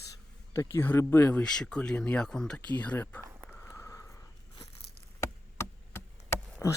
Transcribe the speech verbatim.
Такі гриби вище колін, як вам такий гриб?